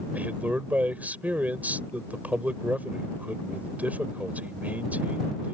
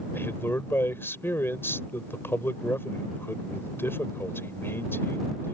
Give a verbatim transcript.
They had learned by experience that the public revenue could with difficulty maintain